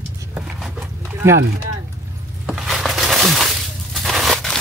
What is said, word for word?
Yan.